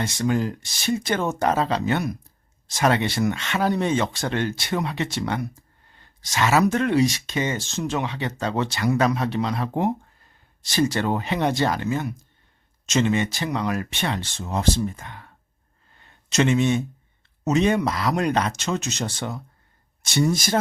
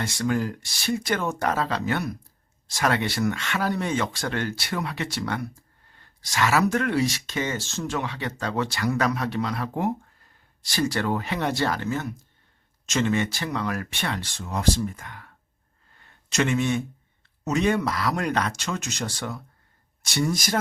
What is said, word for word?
말씀을 실제로 따라가면 살아계신 하나님의 역사를 체험하겠지만 사람들을 의식해 순종하겠다고 장담하기만 하고 실제로 행하지 않으면 주님의 책망을 피할 수 없습니다. 주님이 우리의 마음을 낮춰주셔서 진실한